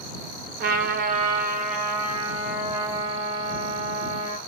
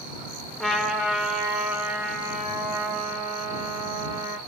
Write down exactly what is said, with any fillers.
(no speech)